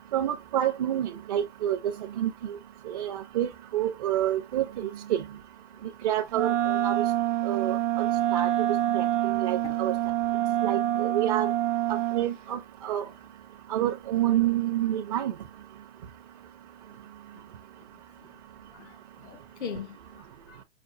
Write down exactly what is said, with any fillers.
From a quiet moment, like uh, the second thing, uh, felt two, uh, two things still. We grab our phone or, uh, or start distracting like ourselves. It's like uh, we are afraid of uh, our own mind. Okay.